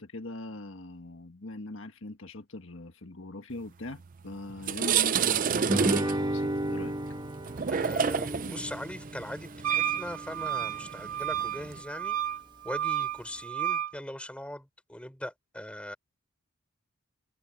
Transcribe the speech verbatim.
انت كده، بما ان انا عارف ان انت شاطر في الجغرافيا وبتاع، فيلا بينا. بص يا علي، كالعادي بتتحفنا، فانا مستعد لك وجاهز يعني. وادي كرسيين، يلا يا باشا نقعد ونبدأ. آه